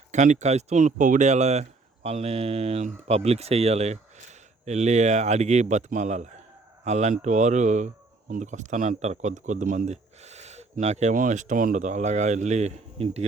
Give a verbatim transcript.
కానీ క్రైస్తవులను పొగిడేయాలి, వాళ్ళని పబ్లిక్ చేయాలి, వెళ్ళి అడిగి బతిమాలాలి. అలాంటి వారు ముందుకు వస్తానంటారు కొద్ది కొద్ది మంది. నాకేమో ఇష్టం ఉండదు అలాగా వెళ్ళి ఇంటికి